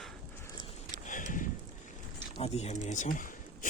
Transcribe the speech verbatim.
Hadi yemeyeceğim.